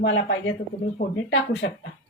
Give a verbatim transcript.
तुम्हाला पाहिजे तर तुम्ही फोडणीत टाकू शकता.